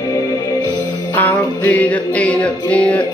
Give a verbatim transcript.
I'll be the, the, the,